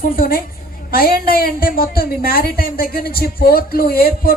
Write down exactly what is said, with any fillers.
కుంటూనే I and I అంటే మొత్తం మీ maritime దగ్గర నుంచి పోర్ట్లు, ఎయిర్పోర్ట్